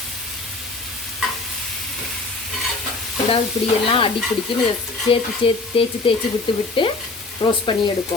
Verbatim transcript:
அதாவது இப்படியெல்லாம் அடி பிடிக்குன்னு சேர்த்து சேர்த்து தேய்ச்சி தேய்ச்சி விட்டு விட்டு ரோஸ்ட் பண்ணி எடுப்போம்.